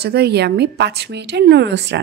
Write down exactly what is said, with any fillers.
তো ইয়ামি পাঁচ মিনিটের নুডলস রান্না।